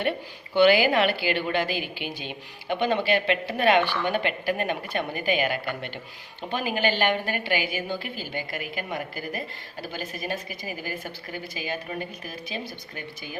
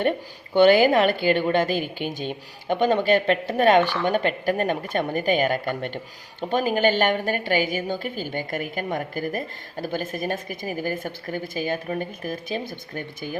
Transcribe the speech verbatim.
കുറേ നാൾ കേടുകൂടാതെ ഇരിക്കുകയും ചെയ്യും. അപ്പോൾ നമുക്ക് പെട്ടെന്നൊരാവശ്യം വന്നാൽ പെട്ടെന്ന് നമുക്ക് ചമ്മന്തി തയ്യാറാക്കാൻ പറ്റും. അപ്പോൾ നിങ്ങളെല്ലാവരും തന്നെ ട്രൈ ചെയ്ത് നോക്കി ഫീഡ്ബാക്ക് അറിയിക്കാൻ മറക്കരുത്. അതുപോലെ സജനാസ് കിച്ചൺ ഇതുവരെ സബ്സ്ക്രൈബ് ചെയ്യാത്തതുണ്ടെങ്കിൽ തീർച്ചയായും സബ്സ്ക്രൈബ് ചെയ്യുക.